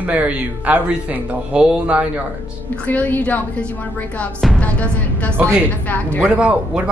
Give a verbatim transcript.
marry you, everything, the whole nine yards. Clearly you don't, because you want to break up, so that doesn't, that's okay, not even a factor. What about, what about